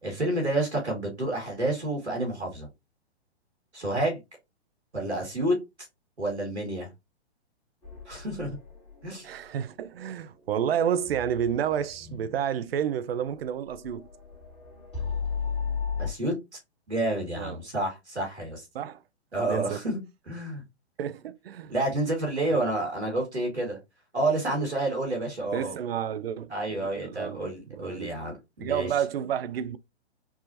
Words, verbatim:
الفيلم ده يا اسطى كان بتدور احداثه في انهي محافظه؟ سوهاج ولا اسيوط ولا المنيا؟ والله بص، يعني بالنوش بتاع الفيلم فانا ممكن اقول اسيوط. اسيوط جامد يا عم، اه صح صح يا اسطى. صح. اتنين اه. صفر لا اتنين صفر ليه؟ وانا انا جاوبت ايه كده؟ اه لسه عنده سؤال، قول يا باشا. لسه اه. ما جاوبت. ايوه ايوه، طب قول قول لي يا عم. جاوب بقى، ماشي. تشوف بقى هتجيب